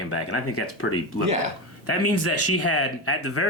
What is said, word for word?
back, and I think that's pretty liberal. Yeah. That means that she had, at the very